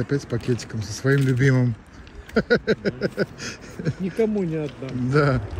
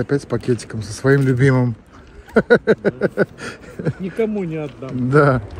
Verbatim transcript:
Опять с пакетиком, со своим любимым. Никому не отдам. Да.